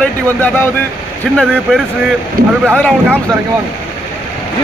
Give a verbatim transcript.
வந்து அதாவது சின்னது பெருசு அது அதெல்லாம் அவங்க காமிச்சார். இங்கே வாங்க.